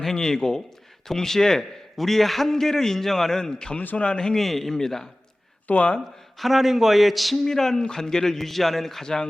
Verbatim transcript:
행위이고 동시에 우리의 한계를 인정하는 겸손한 행위입니다. 또한 하나님과의 친밀한 관계를 유지하는 가장